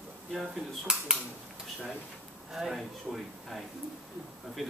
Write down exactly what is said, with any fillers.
Ja, ik vind het zo... Uh, zij. Hij. Hij, sorry. Hij. Maar vind